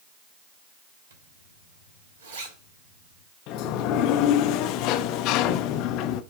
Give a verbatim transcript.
(no speech)